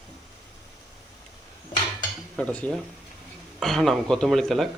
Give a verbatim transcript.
கடைசியாக நம்ம கொத்தமல்லி தழை